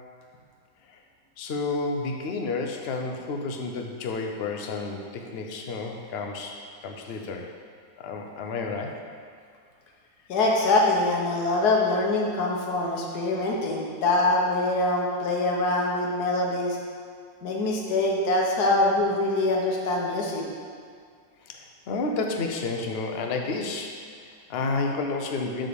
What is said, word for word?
So beginners can focus on the joy first and techniques, you know, comes comes later. Am, am I right? Yeah, exactly. And a lot of learning comes from experimenting. That play around, play around with melodies, make mistakes. That's how you really understand music. Oh, that makes sense, you know, and I guess uh, you can also invent